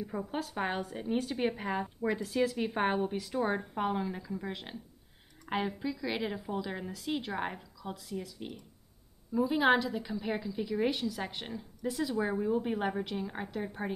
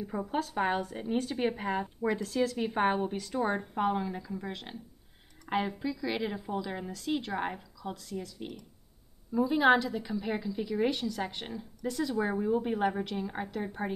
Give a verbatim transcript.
Pro Plus files, it needs to be a path where the C S V file will be stored following the conversion. I have pre-created a folder in the C drive called C S V. Moving on to the Compare Configuration section, this is where we will be leveraging our third-party